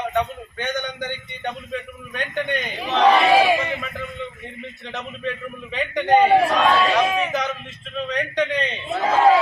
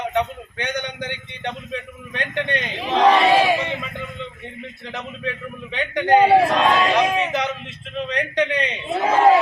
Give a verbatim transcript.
double పేదలందరికీ double బెడ్రూమ్లు వెంటనే కొత్తపల్లి మండలంలో నిర్మించిన డబుల్ బెడ్రూమ్లు వెంటనే లబ్ధిదారుల లిస్టును వెంటనే